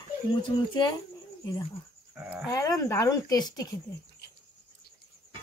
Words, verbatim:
মুচমুচে, এই দেখো একদম দারুণ টেস্টি খেতে।